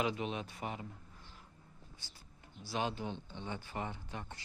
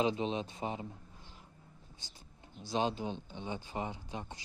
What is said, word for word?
Спереду лед фарма, ззаду лед фар також.